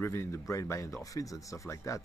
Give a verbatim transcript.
revealing the brain by endorphins and stuff like that.